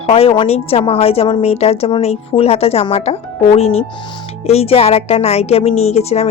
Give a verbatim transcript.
হয় অনেক জামা হয়, যেমন মেয়েটার যেমন এই ফুল হাতা জামাটা পরিনি। এই যে আর একটা নাইটি আমি নিয়ে গেছিলাম,